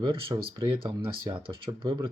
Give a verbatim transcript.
Вирушив з приятелем на свято, щоб вибрати